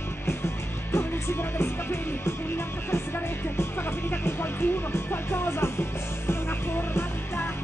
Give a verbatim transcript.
Come l'uccidere adesso i capelli, un'inanca per sigarette, farla finita con qualcuno, qualcosa, è una formalità.